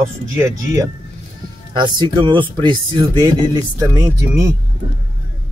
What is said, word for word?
nosso dia a dia, assim como eu preciso dele, eles também de mim.